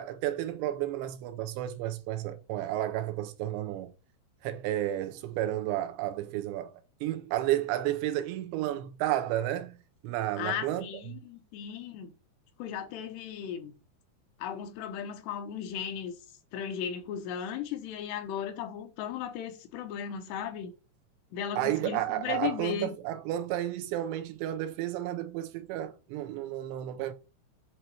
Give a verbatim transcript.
Tá tendo problema nas plantações com essa, com essa, com a lagarta está se tornando, é, superando a, a defesa, a, a defesa implantada, né, na, na ah, planta? Sim, sim. Tipo, já teve alguns problemas com alguns genes transgênicos antes, e aí agora tá voltando a ter esses problemas, sabe? Dela conseguir a, sobreviver. A planta, a planta inicialmente tem uma defesa, mas depois fica, não, não, não, não, não